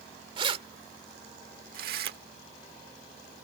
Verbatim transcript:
(no speech)